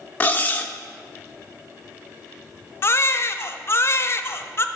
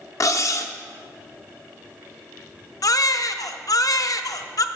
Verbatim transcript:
(no speech)